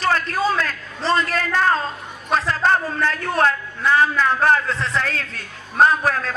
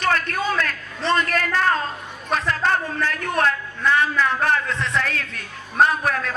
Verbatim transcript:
wa kiume muongee nao, kwa sababu mnajua namna ambavyo sasa hivi mambo yame